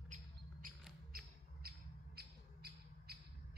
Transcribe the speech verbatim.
(no speech)